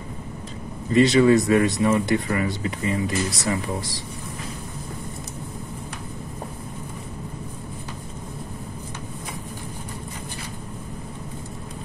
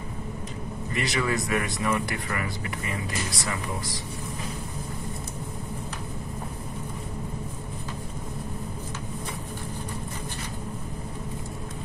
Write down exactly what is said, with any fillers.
Visually there is no difference between the samples.